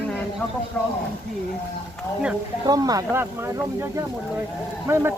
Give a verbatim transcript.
งานเขาก็พร้อมทันทีเนี่ยร่มหมากรากไม้ร่มเยอะๆหมดเลยไม่ไม่